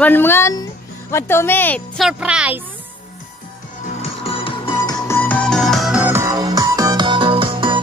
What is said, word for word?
Teman-teman, what to meet? Surprise!